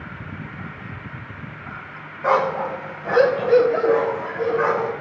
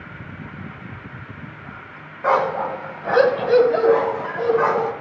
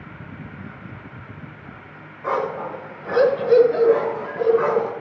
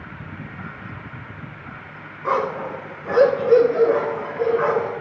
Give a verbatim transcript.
(no speech)